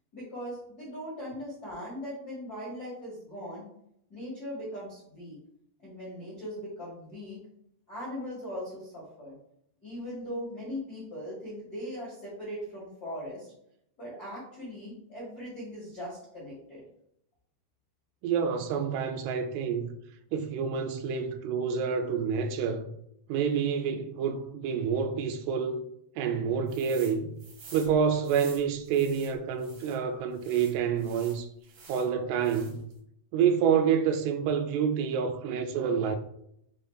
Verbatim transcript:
because they don't understand that when wildlife is gone, nature becomes weak. And when natures become weak, animals also suffer. Even though many people think they are separate from forest, but actually everything is just connected. Yeah, sometimes I think if humans lived closer to nature, maybe we would be more peaceful and more caring. Because when we stay near con- uh, concrete and noise all the time, we forget the simple beauty of natural life.